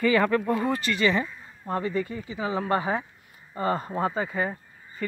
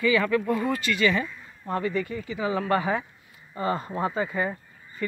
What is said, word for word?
कि यहाँ पे बहुत चीज़ें हैं। वहाँ भी देखिए कितना लंबा है, वहाँ तक है।